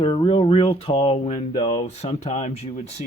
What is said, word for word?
They're a real, real tall window. Sometimes you would see